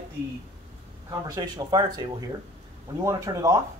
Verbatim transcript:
the conversational fire table here. When you want to turn it off,